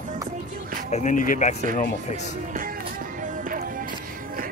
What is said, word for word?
and then you get back to the normal pace.